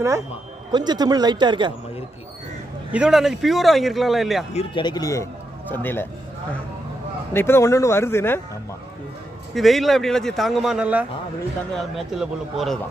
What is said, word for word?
கொஞ்சம் தமிழ் லைட்டா இருக்க இருக்கு. இதோட அன்னைக்கு பியூரா வாங்கிருக்கலாம்ல இல்லையா? இருக்கு, கிடைக்கலையே சந்தையில. இப்பதான் ஒண்ணு ஒண்ணு வருதுன்னு. ஆமா. இது வெயில்லாம் எப்படி எல்லாம் தாங்குமா? நல்லா வெயில் தாங்க, மேட்ச்ல போல போறதுதான்.